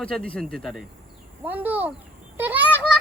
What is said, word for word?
পয়সা দিছেন তে তারে বন্ধু টাকা এক লাখ